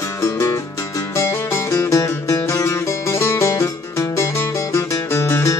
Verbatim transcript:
(no speech)